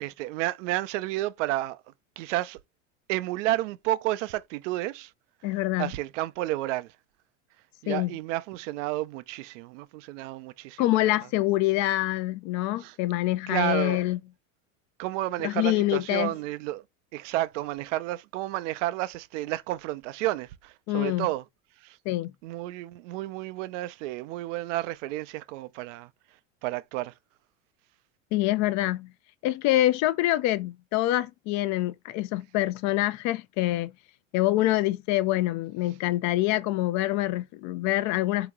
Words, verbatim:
este, me, ha- me han servido para quizás emular un poco esas actitudes Es verdad, hacia el campo laboral, ¿ya? sí. Y me ha funcionado muchísimo, me ha funcionado muchísimo, Como la la verdad. seguridad, ¿no? Que maneja Claro, él, cómo los manejar las límites. situaciones, lo, exacto, manejarlas, cómo manejar las, este, las confrontaciones, sobre Mm, todo. sí. Muy, muy, muy buenas, este, muy buenas referencias como para, para actuar. Sí, es verdad. Es que yo creo que todas tienen esos personajes que, que uno dice, bueno, me encantaría como verme, ref- ver algunas